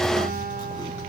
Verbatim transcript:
(no speech)